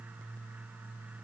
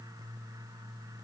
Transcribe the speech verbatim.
(no speech)